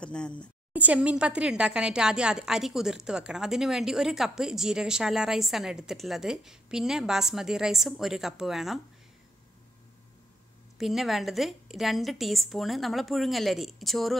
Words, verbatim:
ഉണ്ടാക്കുന്നതെന്ന്. ചെമ്മീൻ പത്തിരി ഉണ്ടാക്കാനായിട്ട് ആദ്യം അരി കുതിർത്ത് വെക്കണം. അതിനുവേണ്ടി ഒരു കപ്പ് ജീരകശാല റൈസാണ് എടുത്തിട്ടുള്ളത്. പിന്നെ ബാസ്മതി റൈസും ഒരു കപ്പ് വേണം. പിന്നെ വേണ്ടത് രണ്ട് ടീസ്പൂണ് നമ്മളെ പുഴുങ്ങലരി, ചോറ്